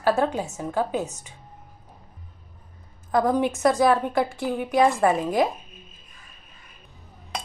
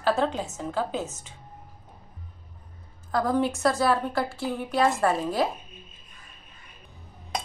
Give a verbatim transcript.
अदरक लहसुन का पेस्ट। अब हम मिक्सर जार में कट की हुई प्याज डालेंगे।